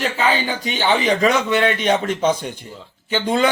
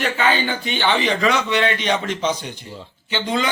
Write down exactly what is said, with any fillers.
કાંઈ નથી, આવી અઢળક વેરાયટી આપણી પાસે છે કે દુલ્હન